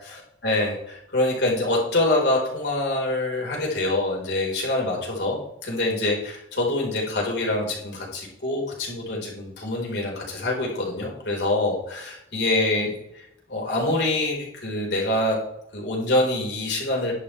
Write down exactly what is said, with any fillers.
예. 그러니까 인제 어쩌다가 통화를 하게 돼요, 인제 시간을 맞춰서. 근데 인제 저도 인제 가족이랑 지금 같이 있고 그 친구도 지금 부모님이랑 같이 살고 있거든요. 그래서 이게 어 아무리 그 내가 그 온전히 이 시간을